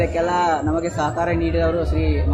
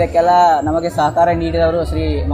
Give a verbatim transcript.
ಇದಕ್ಕೆಲ್ಲ ನಮಗೆ ಸಹಕಾರ ನೀಡಿದವರು ಶ್ರೀ